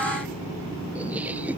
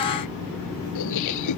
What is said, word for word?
(no speech)